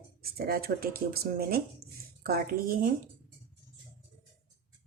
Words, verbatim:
इस तरह छोटे क्यूब्स में मैंने काट लिए हैं।